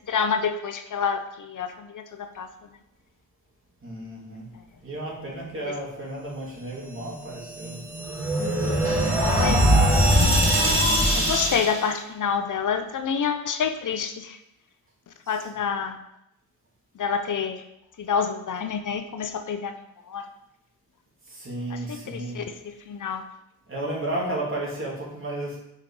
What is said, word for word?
drama depois que, ela, que a família toda passa, né? Uhum. É. E é uma pena que a Fernanda Montenegro mal apareceu. É. Eu gostei da parte final dela, eu também achei triste o fato da, dela ter tido Alzheimer, né? E começou a perder a memória. Sim, achei sim. triste esse final. Ela lembrava que ela parecia um pouco mais